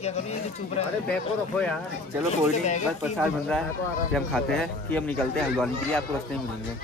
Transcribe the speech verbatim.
अरे बैग को रखो यार। चलो कोल्ड ड्रिंक बस पचास बन रहा है कि हम खाते हैं कि हम निकलते हैं हल्द्वानी के लिए। आपको रास्ते में मिलेंगे।